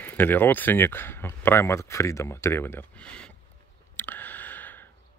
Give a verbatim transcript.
или родственник Праймарк Фридома, Тревелер.